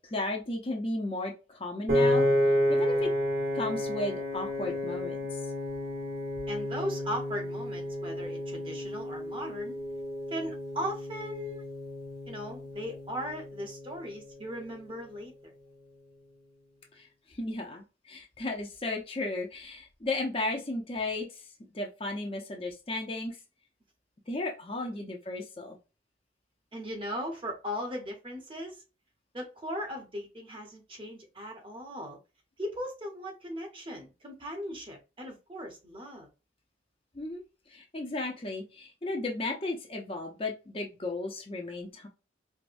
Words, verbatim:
Clarity can be more common now, even if it comes with awkward moments. And those awkward moments, whether it's traditional or modern, can often, you know, they are the stories you remember later. Yeah, that is so true. The embarrassing dates, the funny misunderstandings, they're all universal. And you know, for all the differences, the core of dating hasn't changed at all. People still want connection, companionship, and of course, love. Mhm. Exactly. You know, the methods evolve, but the goals remain